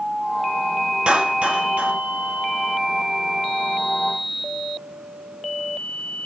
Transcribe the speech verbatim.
(no speech)